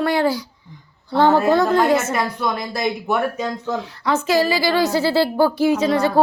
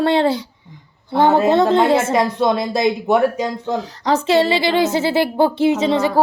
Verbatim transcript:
মাইয়ারে আমার বলা লাগে টেনশন এন্ডা এটি ঘরে টেনশন আজকে এর লেগে রইছে যে দেখবো কি হইছে না যে